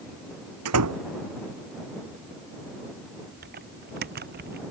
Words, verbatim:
(no speech)